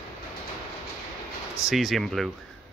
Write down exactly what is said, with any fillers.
Cesium blue.